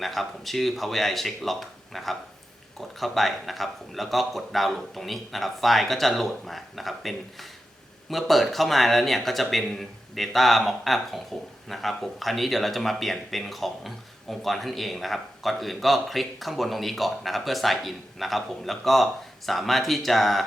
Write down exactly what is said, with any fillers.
นะครับผมชื่อ Power ไอ Check Log นะครับกดเข้าไปนะครับผมแล้วก็กดดาวน์โหลดตรงนี้นะครับไฟล์ก็จะโหลดมานะครับเป็นเมื่อเปิดเข้ามาแล้วเนี่ยก็จะเป็น Data Mockup ของผมนะครับผมคราวนี้เดี๋ยวเราจะมาเปลี่ยนเป็นขององค์กรท่านเองนะครับก่อนอื่นก็คลิกข้างบนตรงนี้ก่อนนะครับเพื่อ Sign In นะครับผมแล้วก็สามารถที่จะ